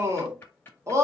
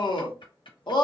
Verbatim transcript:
Oh,